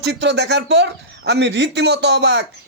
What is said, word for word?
চিত্র দেখার পর আমি রীতিমতো অবাক।